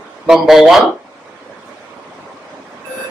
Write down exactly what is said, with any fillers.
Number one,